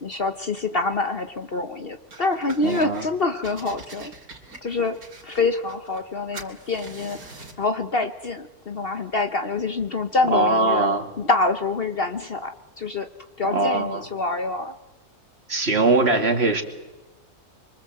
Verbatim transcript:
你需要七夕打满还挺不容易的。但是它音乐真的很好听，就是非常好听的那种电音，然后很带劲，那种玩意很带感，尤其是你这种战斗音乐，你打的时候会燃起来，就是比较建议你去玩一玩。行，我改天可以